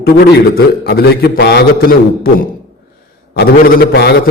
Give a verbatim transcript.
പുട്ടുപൊടി എടുത്ത് അതിലേക്ക് പാകത്തിന് ഉപ്പും അതുപോലെ തന്നെ പാകത്തിന്